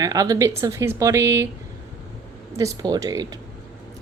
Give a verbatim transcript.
other bits of his body. This poor dude.